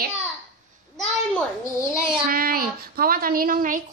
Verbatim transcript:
ได้หมดนี้เลยอ่ะใช่เพราะว่าตอนนี้น้องไนท์